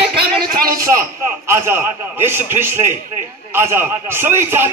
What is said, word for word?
आज येशू ख्रिस्टले आज सबै